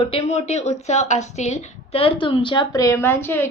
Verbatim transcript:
छोटे मोठे उत्सव असतील तर तुमच्या प्रेमाचे